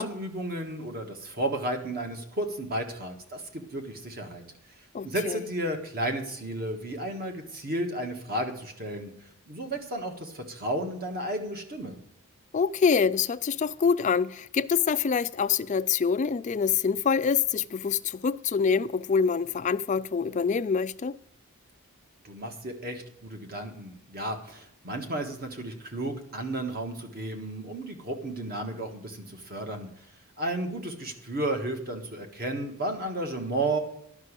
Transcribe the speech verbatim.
Atemübungen oder das Vorbereiten eines kurzen Beitrags, das gibt wirklich Sicherheit. Setze Okay. dir kleine Ziele, wie einmal gezielt eine Frage zu stellen. So wächst dann auch das Vertrauen in deine eigene Stimme. Okay, das hört sich doch gut an. Gibt es da vielleicht auch Situationen, in denen es sinnvoll ist, sich bewusst zurückzunehmen, obwohl man Verantwortung übernehmen möchte? Du machst dir echt gute Gedanken. Ja, manchmal ist es natürlich klug, anderen Raum zu geben, um die Gruppendynamik auch ein bisschen zu fördern. Ein gutes Gespür hilft dann zu erkennen, wann Engagement